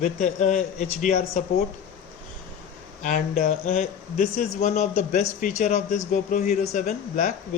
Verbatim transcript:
with uh, H D R support. And uh, uh, this is one of the best feature of this GoPro Hero seven Black.